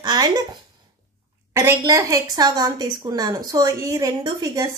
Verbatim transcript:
And regular hexagon తీసుకున్నాను. So ఈ రెండు ఫిగర్స్